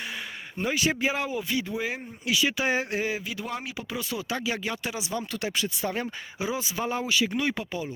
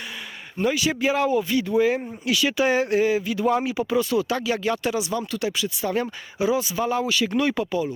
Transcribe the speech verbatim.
No i się bierało widły i się te widłami po prostu, tak jak ja teraz wam tutaj przedstawiam, rozwalało się gnój po polu.